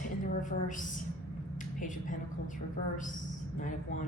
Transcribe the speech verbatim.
In the reverse, Page of Pentacles reverse, Knight of Wands.